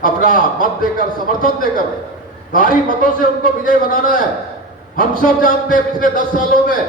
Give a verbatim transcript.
अपना मत देकर, समर्थन देकर, भारी मतों से उनको विजय बनाना है। हम सब जानते हैं पिछले दस सालों में